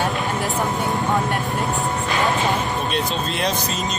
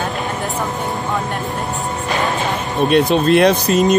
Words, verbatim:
And there's something on Netflix. So watch out. Okay, so we have seen you